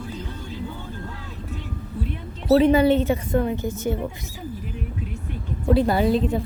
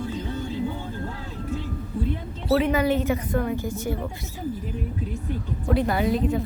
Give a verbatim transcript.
우리 날리기 작전을 개최해봅시다. 우리 날리기 작전